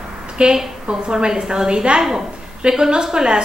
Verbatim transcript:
que conforma el estado de Hidalgo. Reconozco las